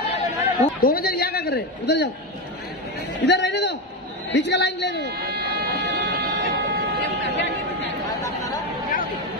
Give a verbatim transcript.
दोनों जन यहाँ क्या कर रहे हैं? उधर जाओ, इधर रहने दो, बीच का लाइन ले लो।